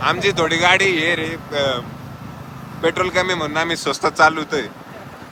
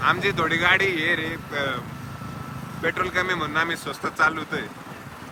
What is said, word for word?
आमची थोडी गाडी हे रे पेट्रोल कमी म्हणून आम्ही स्वस्त चालवतोय.